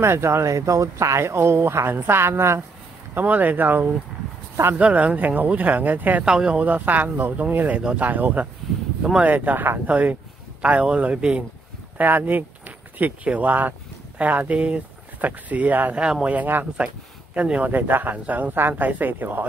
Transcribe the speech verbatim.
今日就嚟到大澳行山啦，咁我哋就搭咗兩程好長嘅車，兜咗好多山路，終於嚟到大澳啦。咁我哋就行去大澳裏邊睇下啲鐵橋啊，睇下啲食肆啊，睇下有冇嘢啱食。跟住我哋就行上山睇四條海